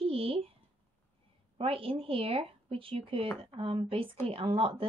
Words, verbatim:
key right in here, which you could um, basically unlock this